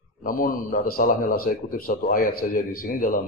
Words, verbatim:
Namun tidak ada salahnya lah saya kutip satu ayat saja di sini dalam